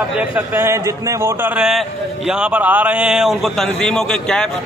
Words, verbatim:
आप देख सकते हैं जितने वोटर हैं यहाँ पर आ रहे हैं उनको तंजीमों के कैप